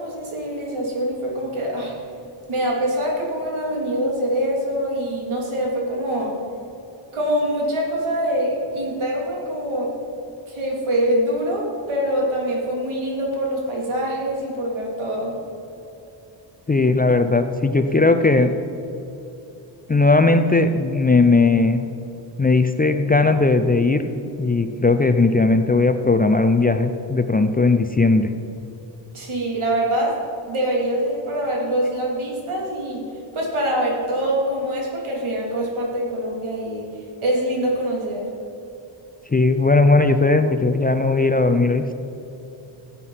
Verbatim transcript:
Esa civilización y fue como que ah, me da pesar que pongan a los niños a hacer eso y no sé, fue como, como mucha cosa de interna, como que fue duro, pero también fue muy lindo por los paisajes y por ver todo. Sí, la verdad, sí, yo creo que nuevamente me, me, me diste ganas de, de ir y creo que definitivamente voy a programar un viaje de pronto en diciembre. Sí, la verdad, deberías ir para ver los- las vistas y pues para ver todo cómo es, porque al final todo es parte de Colombia y es lindo conocer. Sí, bueno, bueno, yo te dejo, yo ya me voy a ir a dormir, ¿oíste?